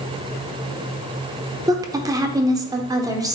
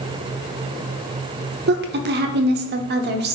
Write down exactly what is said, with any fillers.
Look at the happiness of others.